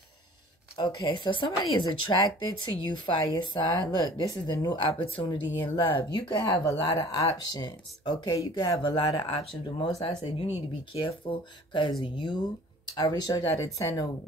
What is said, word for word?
Okay, so somebody is attracted to you, fire sign. Look, this is the new opportunity in love. You could have a lot of options, okay? You could have a lot of options. But most I said you need to be careful because you, I already showed y'all the ten of